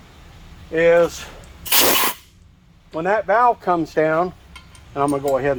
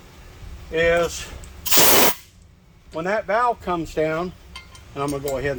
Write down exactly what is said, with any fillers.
is when that valve comes down, and I'm going to go ahead and